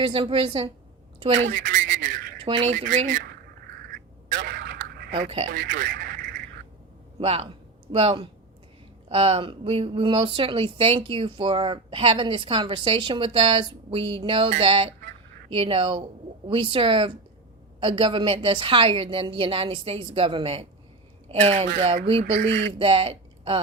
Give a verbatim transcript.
years in prison? twenty, twenty-three years. twenty-three? Yep. Okay. twenty-three. Wow. Well, um, we, we most certainly thank you for having this conversation with us. We know that, you know, we serve a government that's higher than the United States government. And uh, we believe that